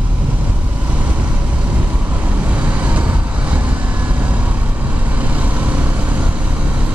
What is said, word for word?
(no speech)